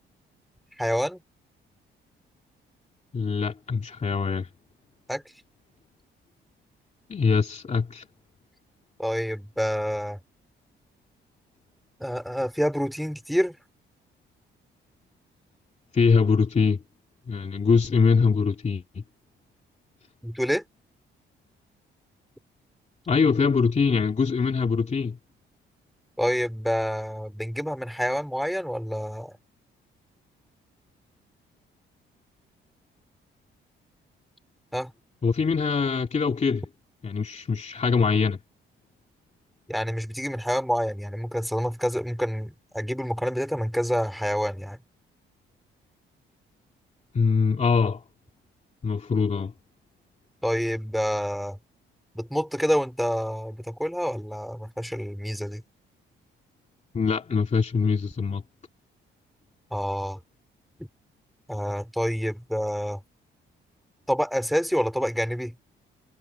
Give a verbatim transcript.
حيوان. لا مش حيوان. أكل. يس أكل. طيب آه آه آه فيها بروتين كتير. فيها بروتين، يعني جزء منها بروتين. بتقول إيه؟ أيوة فيها بروتين، يعني جزء منها بروتين. طيب آه بنجيبها من حيوان معين ولا؟ ها. هو في منها كده وكده، يعني مش مش حاجة معينة. يعني مش بتيجي من حيوان معين، يعني ممكن استخدمها في كذا، ممكن أجيب المكونات بتاعتها من كذا حيوان يعني. أمم، آه المفروض آه طيب آه بتمط كده وأنت بتاكلها ولا ما فيهاش الميزة دي؟ لا ما فيهاش ميزة المط. آه, آه طيب آه طبق أساسي ولا طبق جانبي؟